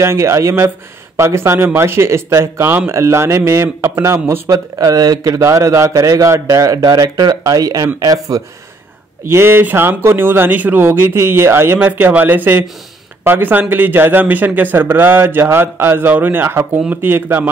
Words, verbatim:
जाएंगे। I am F Pakistan में माशी इस्तेहकाम लाने में अपना मुस्बत किरदार अदा करेगा। डायरेक्टर आई एम एफ, ये शाम को न्यूज़ आनी शुरू हो गई थी। ये आई एम एफ के हवाले से पाकिस्तान के लिए जायजा मिशन के सरबराह जहाद अज़हरुद्दीन ने हुकूमती इक़दाम